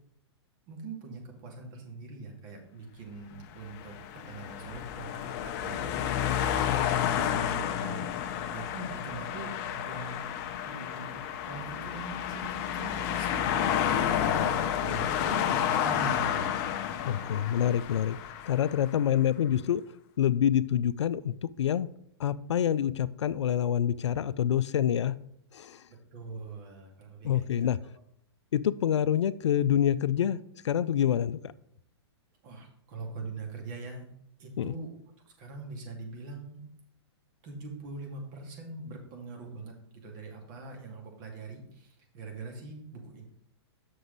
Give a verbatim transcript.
Mungkin punya kepuasan tersendiri ya, kayak bikin untuk pertanyaan tersebut bahkan bikin aku yang memikirin Oke, menarik menarik. Karena ternyata mind map-nya justru lebih ditujukan untuk yang apa yang diucapkan oleh lawan bicara atau dosen ya. betul, kurang lebih kayak Oke, gitu. nah itu pengaruhnya ke dunia kerja sekarang tuh gimana tuh, Kak? Wah, kalau ke dunia kerja ya, itu Mhm. untuk sekarang bisa dibilang tujuh puluh lima persen berpengaruh banget gitu dari apa yang aku pelajari gara-gara si buku ini.